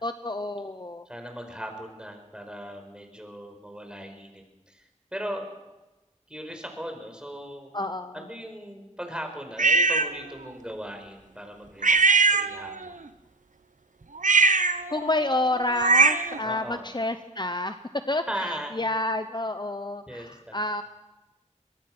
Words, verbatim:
Totoo. Sana maghapon na para medyo mawala yung init. Pero curious ako 'no, so ano Oo. yung 'pag hapon na, ano yung paborito mong gawain para mag-relax tuwing hapon? Kung may oras, ah, Oo. mag-siesta. 'Yan, oo. Siesta. Ah